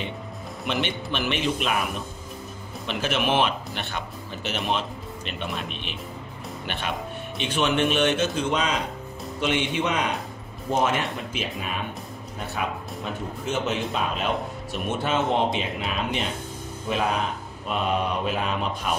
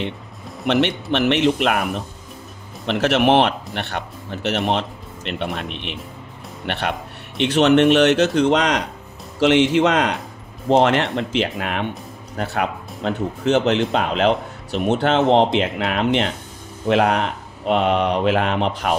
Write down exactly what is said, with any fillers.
มันไม่มันไม่ลุกลามเนาะมันก็จะมอดนะครับมันก็จะมอดเป็นประมาณนี้เองนะครับอีกส่วนหนึ่งเลยก็คือว่ากรณีที่ว่าวอลเนี้ยมันเปียกน้ำนะครับมันถูกเคลือบไว้หรือเปล่าแล้วสมมุติถ้าวอลเปียกน้ำเนี่ยเวลาเอ่อเวลามาเผา